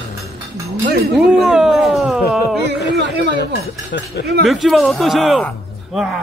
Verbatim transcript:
우와. 맥주만 어떠셔요? 와.